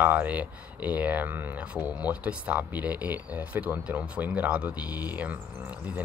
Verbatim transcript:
e um, fu molto instabile e eh, Fetonte non fu in grado di, um, di